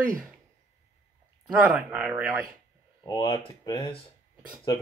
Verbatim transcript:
I don't know, really. Or Arctic bears. So